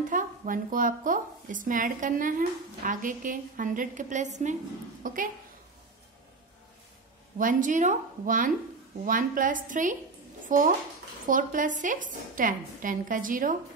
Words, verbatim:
था, वन को आपको इसमें ऐड करना है आगे के हंड्रेड के प्लेस में। Okay, one zero one, one plus three four, four plus six ten, ten का जीरो,